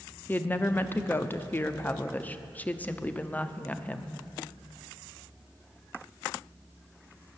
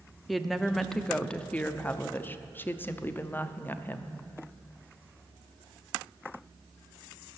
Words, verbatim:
He had never meant to go to Fyodor Pavlovitch. She had simply been laughing at him.